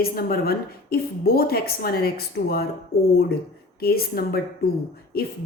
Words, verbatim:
Case number one, if both x one and x two are odd. Case number two, if